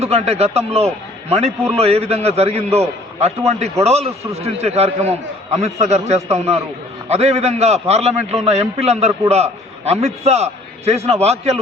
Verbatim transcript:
ఎందుకంటే గతంలో మణిపూర్లో ఏ విధంగా జరిగిందో అటువంటి గొడవలు సృష్టించే కార్యక్రమం అమిత్ షా గారు చేస్తూ ఉన్నారు. అదేవిధంగా పార్లమెంట్లో ఉన్న ఎంపీలందరూ కూడా అమిత్ షా చేసిన వ్యాఖ్యలు